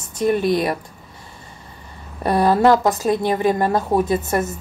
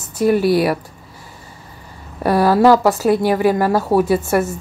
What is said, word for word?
лет. Она в последнее время находится